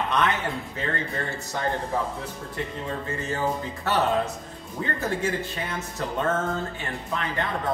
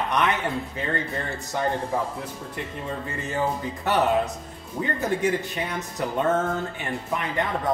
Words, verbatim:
I am very, very excited about this particular video because we're going to get a chance to learn and find out about